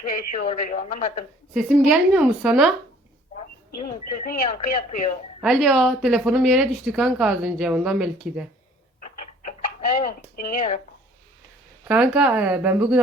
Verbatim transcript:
Ne şey oluyor anlamadım. Sesim gelmiyor mu sana? Sesin yankı yapıyor. Alo, telefonum yere düştü kanka az önce, ondan belki de. Evet, dinliyorum. Kanka ben bugün